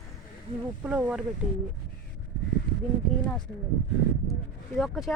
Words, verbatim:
ఇవి ఉప్పులో ఊరబెట్టేవి. దీన్ని క్లీన్ వస్తుంది. ఇది ఒక్క